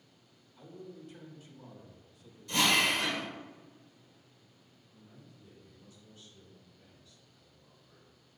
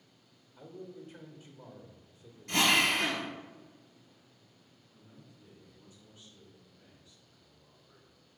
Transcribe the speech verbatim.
I will return tomorrow, said the Lord.